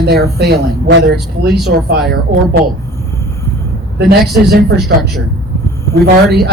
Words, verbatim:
they are failing, whether it's police or fire or both. The next is infrastructure. We've already